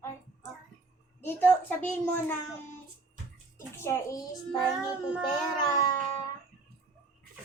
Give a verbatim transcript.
Oh. Dito, sabihin mo ng teacher is pahingi ko pera.